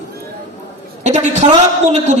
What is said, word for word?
এটা কি খারাপ মনে করি?